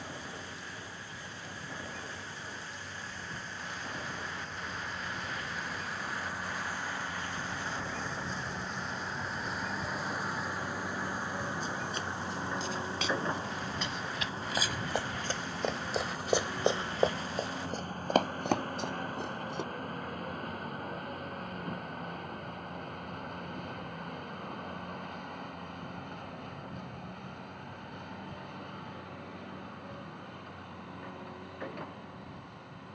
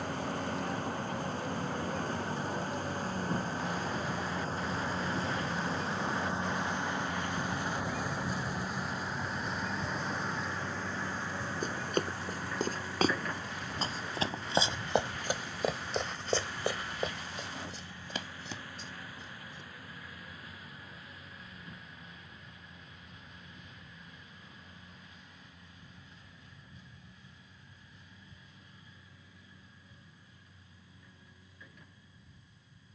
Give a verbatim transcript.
(no speech)